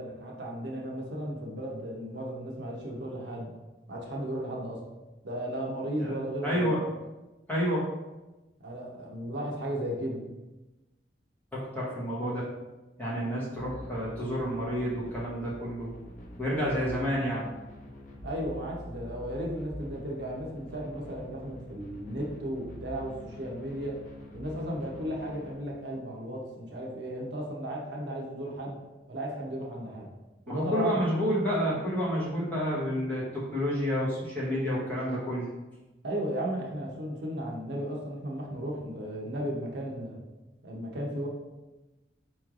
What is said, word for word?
حتى عندنا هنا مثلا في البلد معظم الناس ما عادش بتروح لحد، ما عادش حد بيروح لحد اصلا، ده لا مريض ولا غير مريض. ايوه ايوه. انا ملاحظ حاجه زي كده. اكتر في الموضوع ده، يعني الناس تروح تزور المريض والكلام ده كله ويرجع زي زمان يعني. ايوه عكس ده، هو يا ريت الناس كده ترجع. الناس من ساعه مثلا مثلا في النت وبتاع والسوشيال ميديا، الناس اصلا بقى كل حاجه تعمل لك قلب على الواتس مش عارف ايه، انت اصلا لا عايز حد عايز يزور حد ولا عايز حد يروح عند حد. ما وده هو كله بقى طبعا. مشغول بقى، كله بقى مشغول بقى بالتكنولوجيا والسوشيال ميديا والكلام ده كله. ايوه يا عم، احنا سن سنة عن النبي اصلا، احنا لما احنا نروح النبي بمكان، المكان فيه